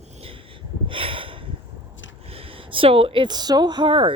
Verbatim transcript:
So it's so hard